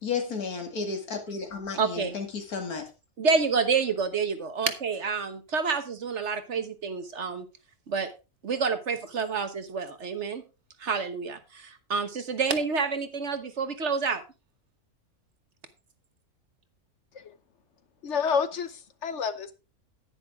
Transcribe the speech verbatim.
Yes, ma'am. It is updated on my okay. end. Thank you so much. There you go. There you go. There you go. Okay. Um, Clubhouse is doing a lot of crazy things. Um, but we're gonna pray for Clubhouse as well. Amen. Hallelujah. Um, Sister Dana, you have anything else before we close out? No, just I love this.